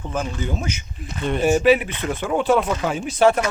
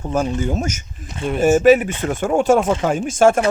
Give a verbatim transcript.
kullanılıyormuş. Evet. E, belli bir süre sonra o tarafa kaymış. Zaten